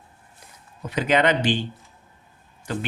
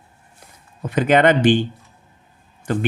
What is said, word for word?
और फिर क्या आ रहा है बी, तो बी